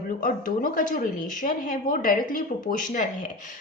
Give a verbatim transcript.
W और दोनों का जो रिलेशन है वो डायरेक्टली प्रोपोर्शनल है।